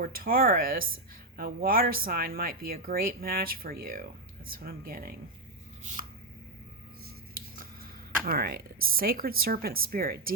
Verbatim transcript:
For Taurus, a water sign might be a great match for you. That's what I'm getting. All right, Sacred Serpent Spirit.